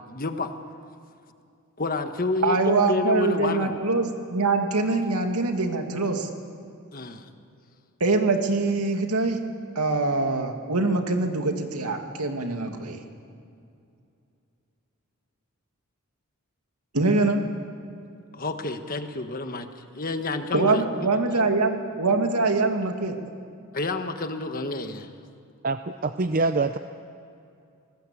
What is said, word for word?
jumpa Quran ke aywa terus nyan kene nyan kene dengan terus eh la ci kitai ah wani makana duga ci tiya ke mo nga koy ina yana okay thank you very much ya nyan kan wa wa ma ja ya wa ma ja ya makke ayam makan duga ngai aku aku jaga